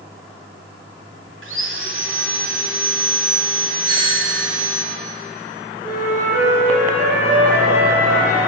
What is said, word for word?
(no speech)